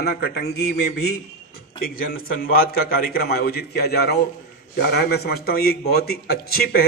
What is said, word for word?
कटंगी में भी एक जन संवाद का कार्यक्रम आयोजित किया जा रहा हो जा रहा है। मैं समझता हूँ ये एक बहुत ही अच्छी पहल